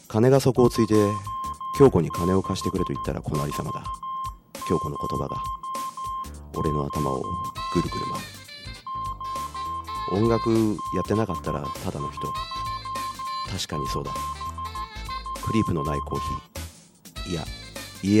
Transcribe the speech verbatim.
金が底をついて京子に金を貸してくれと言ったらこのありさまだ。京子の言葉が俺の頭をぐるぐる回る。音楽やってなかったらただの人。確かにそうだ。クリープのないコーヒー、いや家